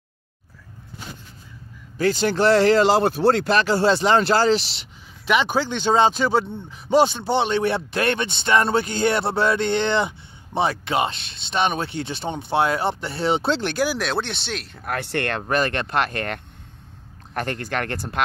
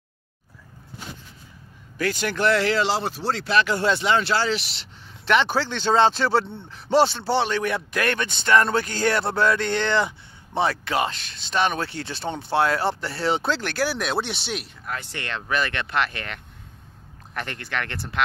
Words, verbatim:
Pete Sinclair here along with Woody Packer, who has laryngitis. Dan Quigley's around too, but most importantly we have David Stanwicki here for birdie here. My gosh, Stanwicki just on fire up the hill. Quigley, get in there. What do you see? I see a really good putt here. I think he's got to get some power.